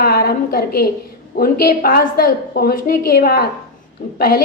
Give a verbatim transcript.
आरंभ करके उनके पास तक पहुंचने के बाद पहले